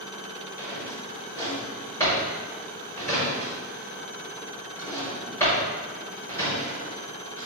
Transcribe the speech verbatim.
(no speech)